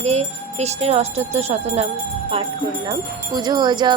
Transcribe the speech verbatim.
কৃষ্ণের অষ্টোত্তর শতনাম পাঠ করলাম। পুজো হয়ে যাওয়া